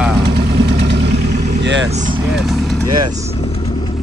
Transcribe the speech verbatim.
Yes. Yes. Yes.